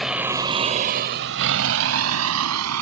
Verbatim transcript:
(no speech)